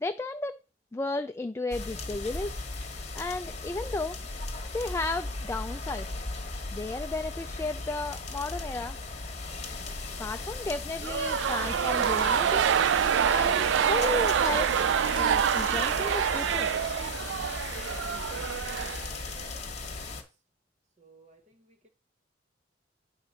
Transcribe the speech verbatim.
They turn the world into a digital village, and even though they have downsides, their benefits shape the modern era. Smartphone definitely transform humanity, and they will help uh, influencing the future. So I think we can